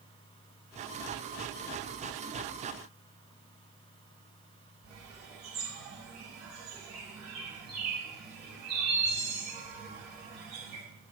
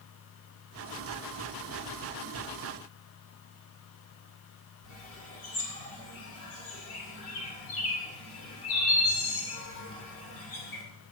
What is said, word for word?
(no speech)